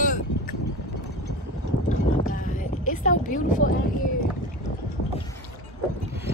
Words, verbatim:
Oh my God, it's so beautiful out here.